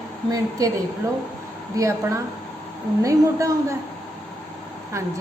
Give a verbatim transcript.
ਮਿਣ ਕੇ ਦੇਖ ਲਓ ਵੀ ਆਪਣਾ ਉਨਾ ਹੀ ਮੋਟਾ ਆਉਂਦਾ। ਹਾਂਜੀ